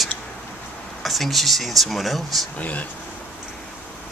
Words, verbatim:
I think she's seeing someone else. Really?